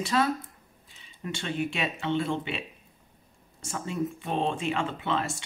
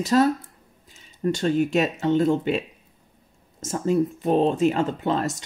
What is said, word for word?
center until you get a little bit something for the other pliers